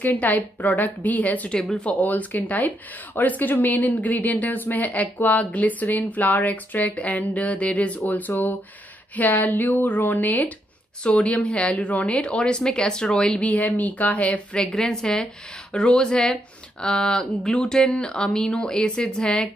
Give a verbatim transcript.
Skin type product भी है, suitable for all skin type. और इसके जो मेन इंग्रेडिएंट है उसमें है aqua glycerine, flower extract and there is also hyaluronate, sodium hyaluronate. और इसमें कैस्टर ऑयल भी है, मीका है, फ्रेग्रेंस है, रोज है, ग्लूटेन अमीनो एसिड्स हैं,